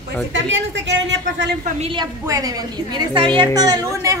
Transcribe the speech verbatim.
Pues okay. Si también usted quiere venir a pasar en familia, puede venir. Mire, está abierto de lunes